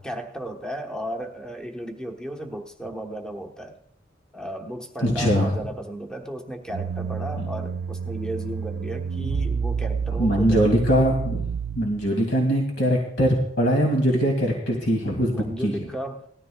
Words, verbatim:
Character होता है और अ, एक लड़की होती है, उसे बुक्स का बहुत ज्यादा वो होता है, बुक्स पढ़ना अच्छा। बहुत ज्यादा पसंद होता है। तो उसने कैरेक्टर पढ़ा और उसने ये अज्यूम कर लिया कि वो कैरेक्टर वो खुद है। मंजोलिका मंजोलिका ने कैरेक्टर पढ़ा या मंजोलिका कैरेक्टर थी उस बुक की? मंजुलिका